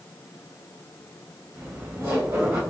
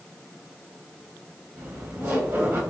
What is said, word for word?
(no speech)